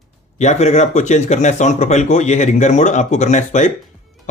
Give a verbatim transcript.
या फिर अगर आपको चेंज करना है साउंड प्रोफाइल को, ये है रिंगर मोड, आपको करना है स्वाइप